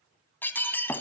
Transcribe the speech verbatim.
(no speech)